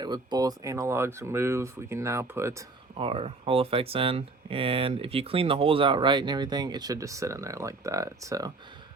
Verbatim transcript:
With both analogs removed, we can now put our Hall effects in, and if you clean the holes out right and everything, it should just sit in there like that. So